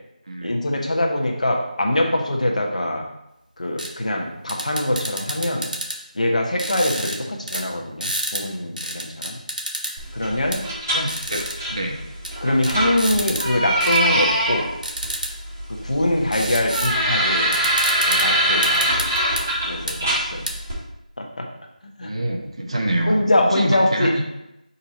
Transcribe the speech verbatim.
인터넷 찾아보니까 압력밥솥에다가 그 그냥 밥하는 것처럼 하면 얘가 색깔이 그렇게 똑같이 변하거든요. 고운 계란처럼. 그러면 네. 네. 그럼 이 향이 그 나쁜 향이 없고 그 구운 달걀 비슷하게 맛있어요. 오, 괜찮네요. 혼자 혼자 혹시